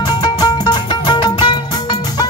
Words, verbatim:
(no speech)